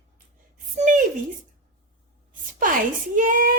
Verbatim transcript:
Sneezy's spice, yeah.